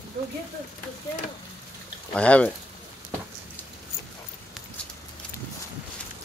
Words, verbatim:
Go get the, the scale. I haven't.